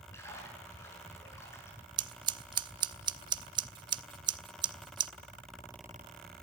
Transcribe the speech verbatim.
(no speech)